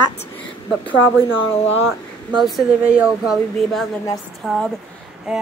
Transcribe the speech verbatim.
but probably not a lot. Most of the video will probably be about the Nest Hub.